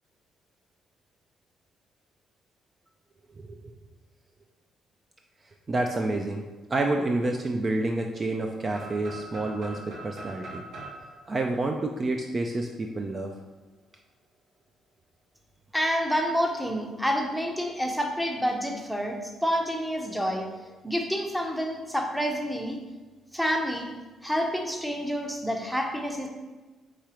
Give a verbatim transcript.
That's amazing. I would invest in building a chain of cafes, small ones with personality. I want to create spaces people love. And one more thing, I would maintain a separate budget for spontaneous joy, gifting someone surprisingly, family, helping strangers, that happiness is